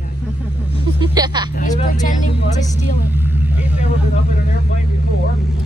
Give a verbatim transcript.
He's pretending to steal it. He's never been up in an airplane before.